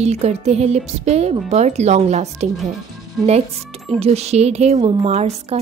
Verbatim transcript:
Feel करते हैं lips पे बट लॉन्ग लास्टिंग है। नेक्स्ट जो शेड है वो मार्स का